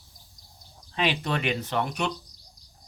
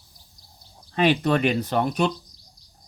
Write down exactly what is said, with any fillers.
ให้ตัวเด่นสองชุด